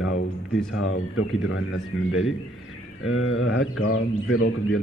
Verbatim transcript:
وديتها بداو كيديروها الناس من بعيد. أه هكا فيلوك ديال